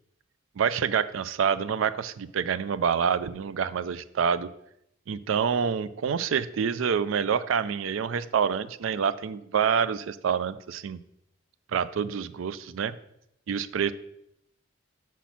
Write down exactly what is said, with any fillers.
vai chegar cansado, não vai conseguir pegar nenhuma balada, nenhum lugar mais agitado. Então, com certeza, o melhor caminho aí é um restaurante, né? E lá tem vários restaurantes, assim, para todos os gostos, né? E os preços